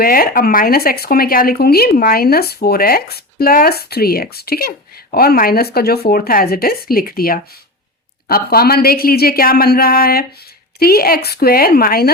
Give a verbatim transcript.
Square, अब minus x को मैं क्या लिखूंगी, minus four x plus three x, ठीक है, और माइनस का जो फोर था एज इट इज लिख दिया। अब कॉमन देख लीजिए क्या बन रहा है, थ्री एक्स स्क्वायर माइनस